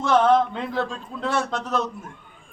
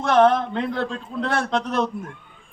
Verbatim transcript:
మెయిన్లో పెట్టుకుంటే అది పెద్దది అవుతుంది.